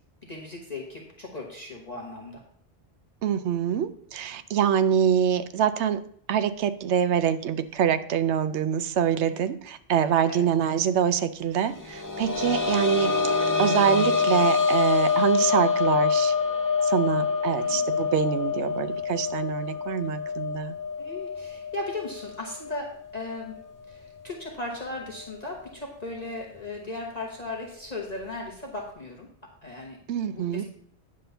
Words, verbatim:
Bir de müzik zevki çok örtüşüyor bu anlamda. I hı. Yani, zaten hareketli ve renkli bir karakterin olduğunu söyledin. Eee, verdiğin Evet. enerji de o şekilde. Peki, yani, özellikle, eee, hangi şarkılar sana, "Evet, işte, bu benim." diyor? Böyle birkaç tane örnek var mı aklında? Eee, ya, biliyor musun, aslında, emm, Türkçe parçalar dışında birçok, böyle, eee, diğer parçalardaki sözlere neredeyse bakmıyorum. A yani, I bu mes hı.